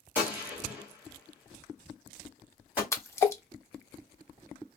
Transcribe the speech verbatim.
(no speech)